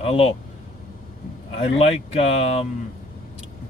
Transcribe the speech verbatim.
Hello. I like um,